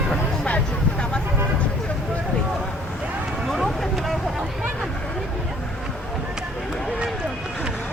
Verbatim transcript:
그런 거 알지? 남아서 이렇게 있잖아. 이렇게 돌아서